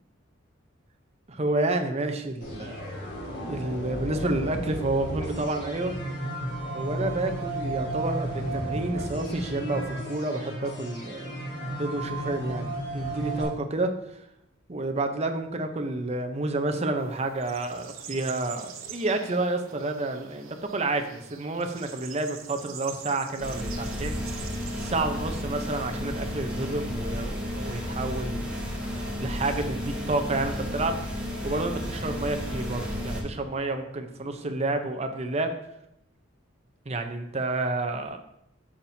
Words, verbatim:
هو يعني ماشي ال... ال... بالنسبة للأكل فهو مهم طبعا، أيوه. هو أنا باكل يعتبر بالتمرين، سواء في الجيم أو في الكورة، بحب آكل بيض وشوفان، يعني بيديني طاقة كده. وبعد اللعب ممكن آكل موزة مثلا أو حاجة فيها أي أكل بقى يا اسطى. غدا أنت بتاكل عادي، بس المهم بس إنك قبل اللعب بفترة اللي هو ساعة كده ولا ساعتين، ساعة ونص مثلا، عشان الأكل يتهضم و- ويتحول لحاجة تديك طاقة يعني أنت بتلعب. وبرضه أنت بتشرب مية كتير برضه، يعني تشرب مية ممكن في نص اللعب وقبل اللعب. يعني أنت